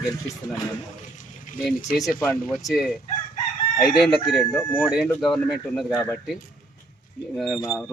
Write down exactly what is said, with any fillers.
గెలిపిస్తున్నాను. నేను నేను చేసే పనులు వచ్చే ఐదేళ్ల పీరియడ్లో మూడేళ్ళు గవర్నమెంట్ ఉన్నది కాబట్టి